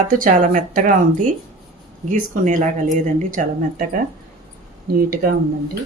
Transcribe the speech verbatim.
Cloth చాలా మెత్తగా ఉంది, గీసుకునేలాగా లేదండి, చాలా మెత్తగా నీట్గా ఉందండి.